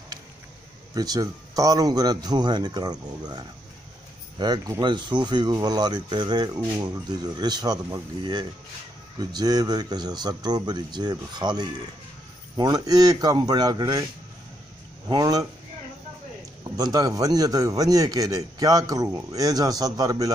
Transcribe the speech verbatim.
पिछे तालू कने धुएं निकलन को गए है कोई सूफी को वलारी तेरे ऊ दी जो रिश्वत मंगी है कोई जेब कैसे सटो बड़ी जेब खाली है हुण ये कम बना खड़े हुण बंदा वंजे तो वंजे केड़े क्या करूं ए जा सत्तर